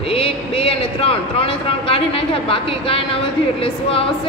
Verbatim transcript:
એક બે અને ત્રણ ત્રણે ત્રણ કાઢી નાખ્યા, બાકી કાંઈ ના વધ્યું એટલે શું આવશે?